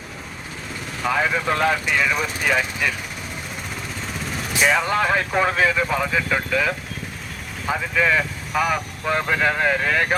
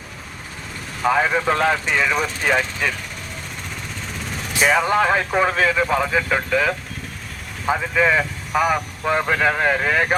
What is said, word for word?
ആയിരത്തി തൊള്ളായിരത്തി എഴുപത്തി അഞ്ചിൽ കേരള ഹൈക്കോടതി എന്ന് പറഞ്ഞിട്ടുണ്ട്. അതിന്റെ ആ പിന്നെ രേഖ